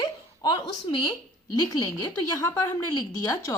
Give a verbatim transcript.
और उसमें लिख लेंगे। तो यहाँ पर हमने लिख दिया